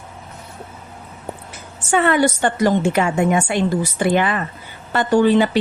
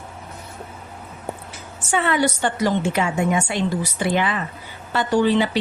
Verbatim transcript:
Sa halos tatlong dekada niya sa industriya, patuloy na